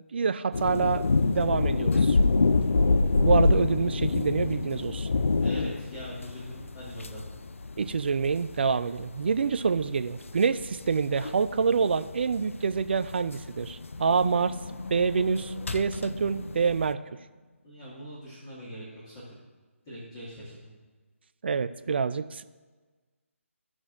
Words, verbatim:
Bir hatayla devam ediyoruz. Bu arada ödülümüz şekilleniyor, bilginiz olsun. Evet, ya hadi bakalım. Hiç üzülmeyin, devam edelim. Yedinci sorumuz geliyor. Güneş sisteminde halkaları olan en büyük gezegen hangisidir? A. Mars, B. Venüs, C. Satürn, D. Merkür. Ya bunu düşünmeme gerek yok, Satürn. Direkt C seçeneği. Evet, birazcık